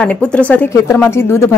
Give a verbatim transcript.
અને પુત્ર સાથે ખેતરમાંથી દૂધ